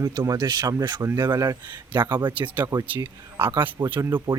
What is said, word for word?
আমি তোমাদের সামনে সন্ধ্যাবেলার দেখাবার চেষ্টা করছি। আকাশ প্রচণ্ড পরি